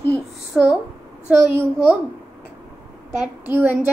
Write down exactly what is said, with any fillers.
So, so you hope that you enjoy